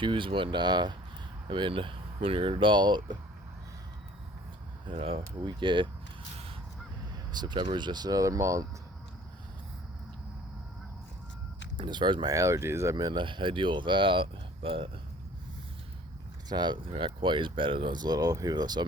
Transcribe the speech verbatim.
shoes when, uh, I mean, when you're an adult, you know, we get, September is just another month. And as far as my allergies, I mean, I, I deal with that, but it's not, they're not quite as bad as when I was little, even though some